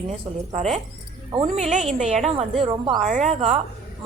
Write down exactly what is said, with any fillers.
அப்படின்னு சொல்லியிருக்காரு. உண்மையிலே இந்த இடம் வந்து ரொம்ப அழகாக